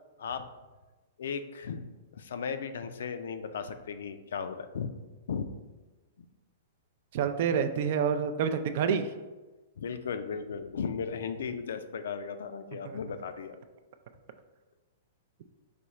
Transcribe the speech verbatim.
आप एक समय भी ढंग से नहीं बता सकते कि क्या हो रहा है। चलते रहती है और कभी थकती घड़ी। बिल्कुल बिल्कुल, मेरा हिंट ही कुछ इस प्रकार का था कि आपने बता दिया।